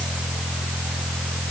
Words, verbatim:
(no speech)